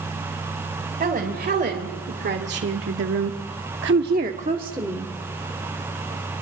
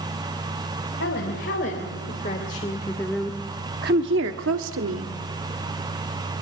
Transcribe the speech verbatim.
"Helen, Helen," he cried as she entered the room, "come here, close to me."